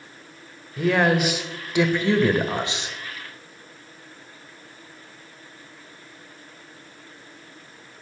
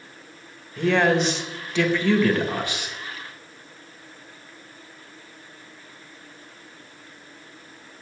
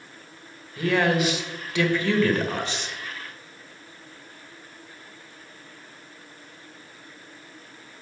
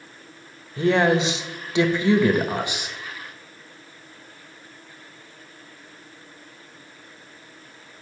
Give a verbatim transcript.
He has deputed us.